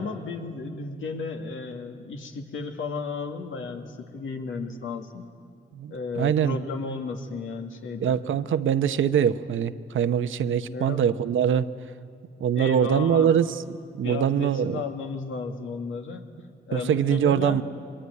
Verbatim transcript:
Ama biz, biz gene e, içlikleri falan alalım da yani sıkı giyinmemiz lazım. E, Aynen. Problem olmasın yani şeyde. Ya kanka bende şey de yok. Hani kaymak için ekipman da yok. Onları onları oradan mı Eyvah. alırız? Bir Buradan hafta içinde mı? almamız lazım onları. Yoksa E, gidince oradan muhtemelen